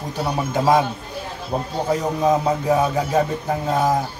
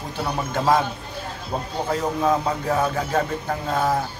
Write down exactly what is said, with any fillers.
po ito ng magdamag. Huwag po kayong uh, magagamit ng uh,